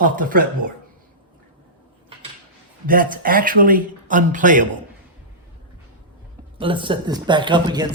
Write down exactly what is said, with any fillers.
off the fretboard. That's actually unplayable. Let's set this back up again.